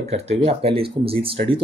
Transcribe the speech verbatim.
करते हुए आप पहले इसको मज़ीद स्टडी